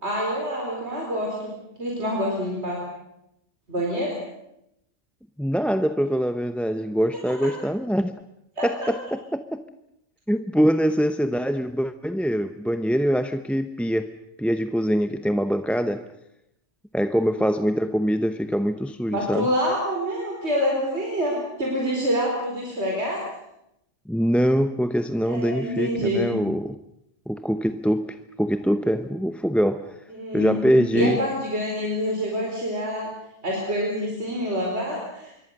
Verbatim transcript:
Ah, eu lavo, eu mais gosto. O que tu mais gosta de limpar? Banheiro? Nada, pra falar a verdade. Gostar, gostar, nada. Por necessidade, banheiro. Banheiro eu acho que pia. Pia de cozinha que tem uma bancada. Aí como eu faço muita comida, fica muito sujo, Mas tu sabe? lava mesmo, pia da cozinha? Tipo de tirar tudo e esfregar? Não, porque senão É, danifica, né? entendi. O, o cooktop. Cooktop é o fogão. Eu já Hum. E a parte de perdi. granizo já chegou a tirar as coisas de cima e lavar?